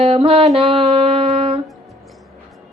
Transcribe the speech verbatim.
म्हणा.